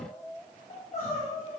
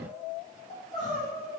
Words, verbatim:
(no speech)